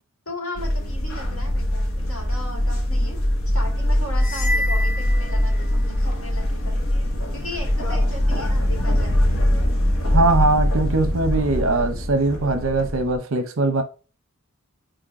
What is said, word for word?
तो हाँ, मतलब ईज़ी लग रहा है मेरे को, ज़्यादा टफ नहीं है। स्टार्टिंग में थोड़ा-सा ऐसे बॉडी पेन होने लगा तो समझ करने लगी पर क्योंकि ये एक्सरसाइज जैसी है ना देखा जाए तो। हाँ हाँ, क्योंकि उसमें भी अ, शरीर को हर जगह से बस फ्लेक्सिबल